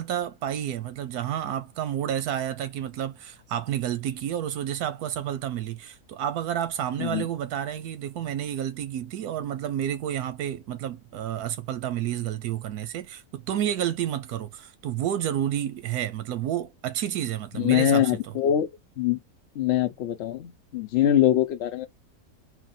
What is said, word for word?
सफलता पाई है, मतलब जहां आपका मूड ऐसा आया था कि मतलब आपने गलती की और उस वजह से आपको असफलता मिली, तो आप अगर आप सामने वाले हम्म। को बता रहे हैं कि देखो मैंने ये गलती की थी और मतलब मेरे को यहाँ पे मतलब अ, असफलता मिली इस गलती को करने से, तो तुम ये गलती मत करो, तो वो जरूरी है, मतलब वो अच्छी चीज है मतलब मेरे मैं हिसाब से तो। आपको मैं आपको बताऊं, जिन लोगों के बारे में